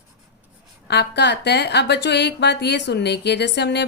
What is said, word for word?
आपका आता है। अब बच्चों एक बात ये सुनने की है, जैसे हमने